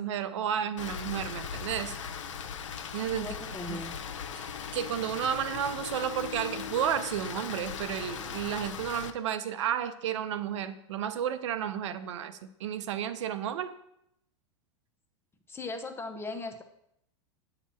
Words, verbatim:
mujer o A es una mujer, ¿me entendés? Realmente que cuando uno va manejando solo porque alguien pudo haber sido un hombre, pero el, la gente normalmente va a decir, ah, es que era una mujer. Lo más seguro es que era una mujer, van a decir. Y ni sabían si era un hombre. Sí, eso también está